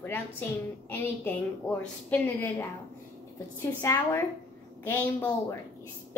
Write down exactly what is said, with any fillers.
without saying anything or spitting it out. If it's too sour, game over. You spit